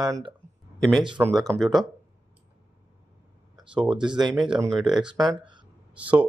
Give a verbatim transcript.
and image from the computer. So this is the image. I'm going to expand. So